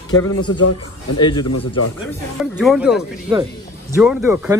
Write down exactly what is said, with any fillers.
Kevin the Muscle Junk and A J the Muscle Junk. Do you want to do? No. Do you want to do a